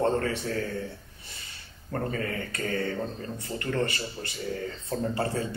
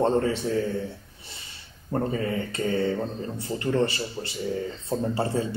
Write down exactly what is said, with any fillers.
jugadores de, bueno, que, que, bueno, que en un futuro eso, pues, eh, formen parte del